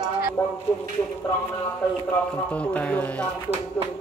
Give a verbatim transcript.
កំពុងតែ